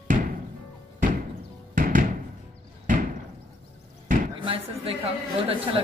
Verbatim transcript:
हिमाचल देखा, बहुत अच्छा लगा।